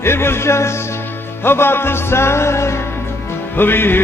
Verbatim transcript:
It was just about this time of year